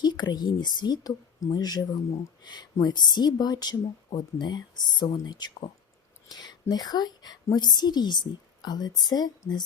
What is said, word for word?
якій країні світу ми живемо. Ми всі бачимо одне сонечко. Нехай ми всі різні, але це не